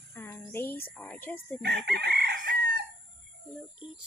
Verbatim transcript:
And these are just the native ones. Look, it's